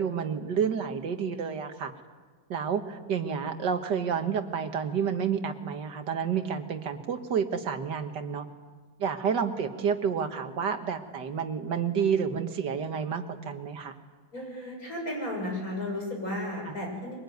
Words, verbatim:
ดูมันลื่นไหลได้ดีเลยอะค่ะ แล้วอย่างเงี้ยเราเคยย้อนกลับไปตอนที่มันไม่มีแอปไหมอะคะ? ตอนนั้นมีการเป็นการพูดคุยประสานงานกันเนาะ อยากให้ลองเปรียบเทียบดูอะค่ะว่า แบบไหนมัน มันดีหรือมันเสียยังไงมากกว่ากันไหมคะ? อืม ถ้าเป็นเรานะคะ เรารู้สึกว่าค่ะ แบบที่